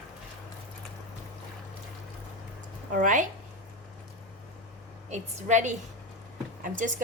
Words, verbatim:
All right, it's ready. I'm just